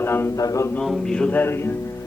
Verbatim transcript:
Tanta godną biżuterię